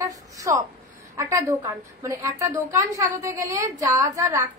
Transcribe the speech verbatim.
shop, একটা দোকান, মানে একটা দোকান সাজাতে গেলে যা যা রাখতে